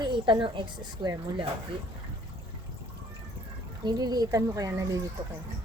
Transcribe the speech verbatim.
Nililiitan ng x square mo lagi. Nililiitan mo kaya nalilito kayo.